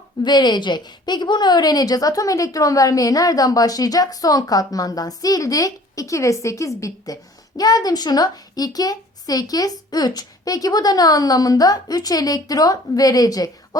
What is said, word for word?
verecek. Peki bunu öğreneceğiz. Atom elektron vermeye nereden başlayacak? Son katmandan. Sildik. iki ve sekiz bitti. Geldim şunu. iki, sekiz, üç. Peki bu da ne anlamında? üç elektron verecek. O